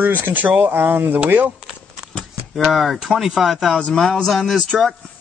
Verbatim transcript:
Cruise control on the wheel. There are twenty-five thousand miles on this truck.